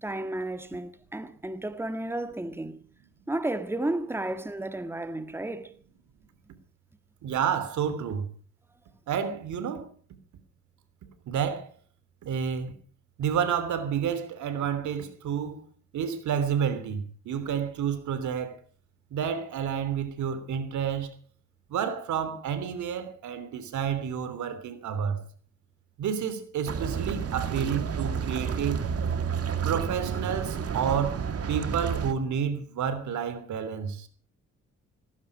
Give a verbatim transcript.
time management, and entrepreneurial thinking. Not everyone thrives in that environment, right? Yeah, so true. And you know that eh, the one of the biggest advantage too is flexibility. You can choose project that align with your interest, work from anywhere and decide your working hours. This is especially appealing to creative professionals or people who need work life balance.